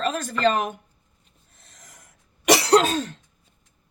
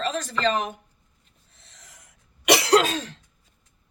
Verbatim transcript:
For others of y'all